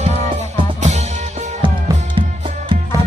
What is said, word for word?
(no speech)